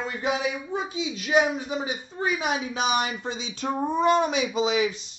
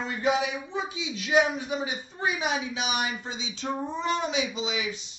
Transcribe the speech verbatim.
We've got a rookie gems number to three ninety-nine for the Toronto Maple Leafs.